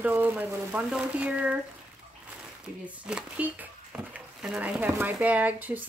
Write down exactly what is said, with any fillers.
my little bundle here. Give you a sneak peek. And then I have my bag to